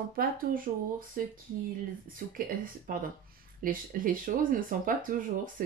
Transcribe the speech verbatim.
Pas toujours ce qu'ils... Pardon. Les, les choses ne sont pas toujours ce